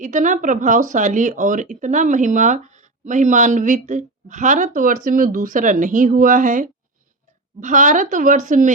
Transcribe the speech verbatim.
इतना प्रभावशाली और इतना महिमा महिमान्वित भारतवर्ष में दूसरा नहीं हुआ है। भारतवर्ष में